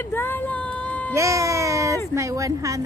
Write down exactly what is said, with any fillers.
dollars! Yes! My one hundred